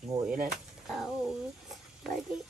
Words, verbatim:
Ngồi ở đây. Đâu, vậy đi.